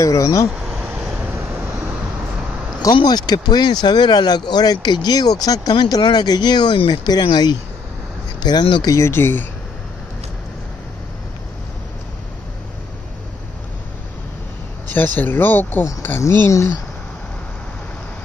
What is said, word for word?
¿no? ¿Cómo es que pueden saber a la hora que llego, exactamente a la hora que llego, y me esperan ahí, esperando que yo llegue? Se hace el loco, camina.